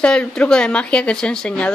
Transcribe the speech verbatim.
Este es el truco de magia que os he enseñado.